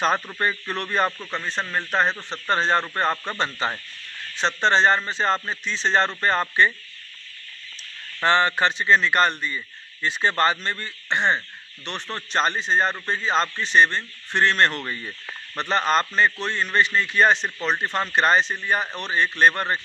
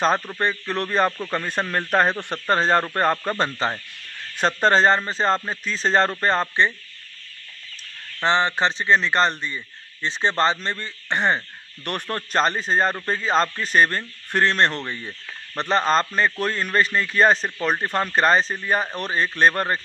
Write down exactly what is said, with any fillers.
सात रुपये किलो भी आपको कमीशन मिलता है तो सत्तर हज़ार रुपये आपका बनता है। सत्तर हज़ार में से आपने तीस हज़ार रुपये आपके खर्च के निकाल दिए। इसके बाद में भी दोस्तों चालीस हज़ार रुपये की आपकी सेविंग फ्री में हो गई है। मतलब आपने कोई इन्वेस्ट नहीं किया, सिर्फ पोल्ट्री फार्म किराए से लिया और एक लेबर रखी